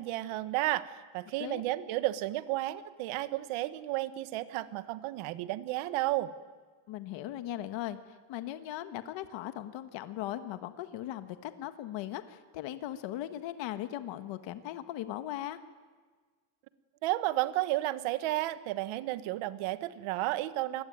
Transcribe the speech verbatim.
gia hơn đó. Và khi mà Đấy. dám giữ được sự nhất quán á, thì ai cũng sẽ quen chia sẻ thật mà không có ngại bị đánh giá đâu. Mình hiểu rồi nha bạn ơi. Mà nếu nhóm đã có cái thỏa thuận tôn trọng rồi mà vẫn có hiểu lầm về cách nói vùng miền á, thì bạn thường xử lý như thế nào để cho mọi người cảm thấy không có bị bỏ qua? Nếu mà vẫn có hiểu lầm xảy ra thì bạn hãy nên chủ động giải thích rõ ý câu nói